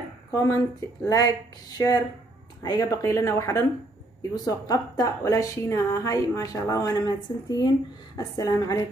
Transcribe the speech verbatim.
comment like share ayaga baqiilana waxa dhan igu soo qabta walaashiina ahay ma sha Allah wana mahadsantiin. Assalaamu calaykum.